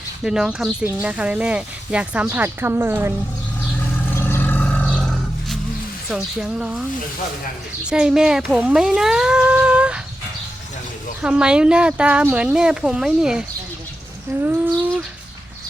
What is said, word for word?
ดูน้องคำสิงนะคะแม่แม่อยากสัมผัสคำเมินส่งเสียงร้องใช่แม่ผมไหมนะทำไมหน้าตาเหมือนแม่ผมไหมเนี่ย